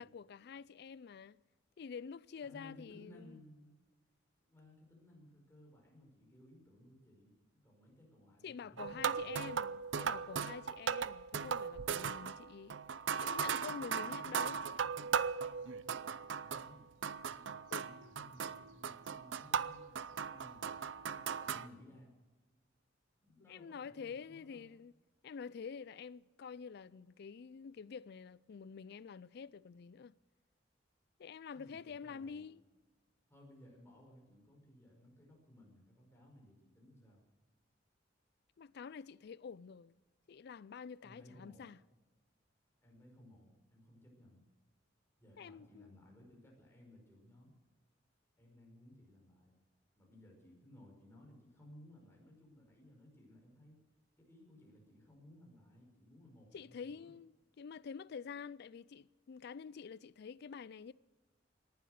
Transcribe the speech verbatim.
của cả hai chị em mà. Thì đến lúc chia à, ra thì và cái tính năng cơ bản mà chị yêu ý tưởng của chị, còn mấy cái còn lại chị bảo của hai chị em, bảo của hai chị em, không phải là của chị ý. Chị nhận không mình muốn nhất đâu. Em nói thế thì em nói thế thì là em coi như là cái cái việc này là một mình em làm được hết rồi còn gì nữa. Thì em làm được hết thì em làm đi. Thôi bây giờ em bỏ qua cái chuyện cốt thi về cái document này, cái báo cáo này thì chị tính sao? Báo cáo này chị thấy ổn rồi. Chị làm bao nhiêu cái chả làm sao. Em thấy không ổn, em không chấp nhận. Giờ em chị làm lại với tư cách là em là trưởng nhóm. Em đang muốn chị làm lại. Mà bây giờ chị cứ ngồi chị nói là chị không muốn làm lại. Nói chung là nãy giờ nói chuyện là em thấy cái ý của chị là chị không muốn làm lại. Chị muốn là một. Chị thấy chị mà thấy mất thời gian. Tại vì chị cá nhân chị là chị thấy cái bài này như